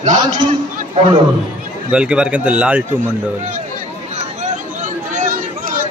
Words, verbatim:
লালটু মণ্ডল, goalkeeper কিন্তু লালটু মণ্ডল।